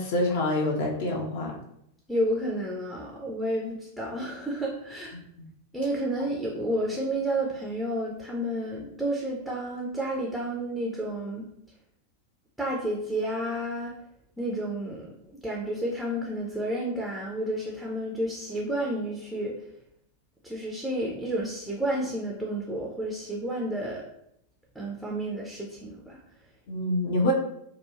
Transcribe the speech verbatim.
磁场有在变化。有可能啊，我也不知道，因为可能有我身边交的朋友，他们都是当家里当那种大姐姐啊那种感觉，所以他们可能责任感，或者是他们就习惯于去，就是是一种习惯性的动作或者习惯的嗯方面的事情了吧。嗯，你会